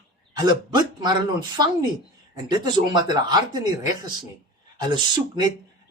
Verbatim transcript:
Hulle bid, maar hulle ontvang nie. En dit is omdat hulle harte nie reg is nie. Hulle soek net